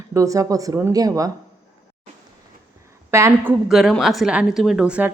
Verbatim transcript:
डोसा पसरून घ्यावा. पॅन खूप गरम असेल आणि तुम्ही डोसा